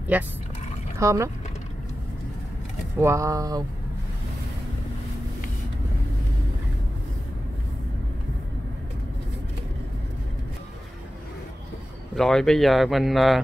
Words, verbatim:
Yes, thơm lắm. Wow. Rồi bây giờ mình